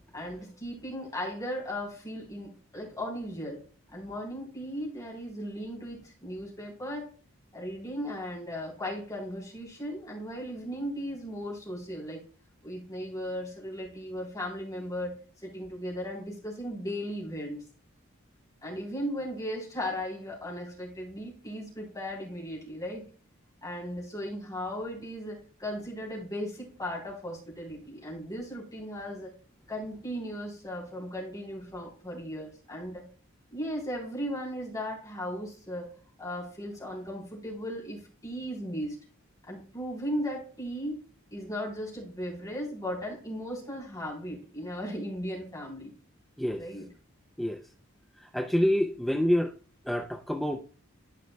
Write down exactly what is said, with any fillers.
and sleeping either uh, feel in like unusual. And morning tea there is linked with newspaper reading and uh, quiet conversation, and while evening tea is more social, like with neighbors, relative or family member sitting together and discussing daily events. And even when guests arrive unexpectedly, tea is prepared immediately, right? And showing how it is considered a basic part of hospitality. And this routine has continuous uh, from continued from for years. And yes, everyone is that house uh, uh, feels uncomfortable if tea is missed, and proving that tea is not just a beverage but an emotional habit in our Indian family, Yes, right? yes. Actually, when we are uh, talk about